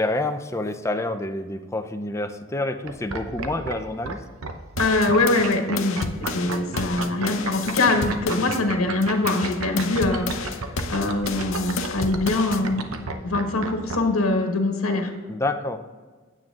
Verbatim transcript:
Rien sur les salaires des des profs universitaires et tout, c'est beaucoup moins qu'un journaliste? Heu, ouais, ouais, ouais, oui, oui, ça n'a rien en tout cas, heu, pour moi, ça n'avait rien à voir. J'ai perdu, heu heu, allez bien, vingt-cinq pour cent de de mon salaire. D'accord.